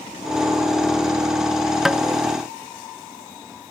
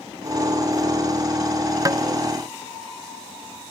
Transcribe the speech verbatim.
(no speech)